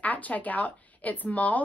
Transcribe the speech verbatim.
at checkout. It's mall